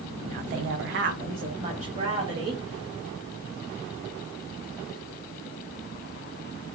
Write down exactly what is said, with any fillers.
Nothing ever happens with much gravity.